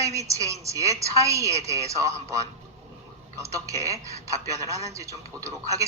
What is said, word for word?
클라이밋 체인지의 차이에 대해서 한번 어떻게 답변을 하는지 좀 보도록 하겠습니다.